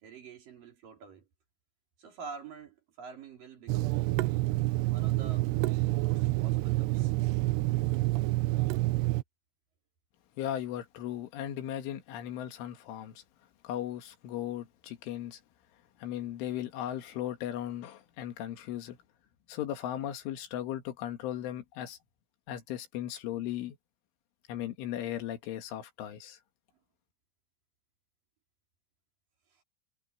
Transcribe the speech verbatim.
irrigation will float away. So farmer farming will become one of the most possible jobs. Yeah, you are true. And imagine animals on farms, cows, goat, chickens. I mean, they will all float around and confused. So the farmers will struggle to control them as as they spin slowly. I mean, in the air like a soft toys.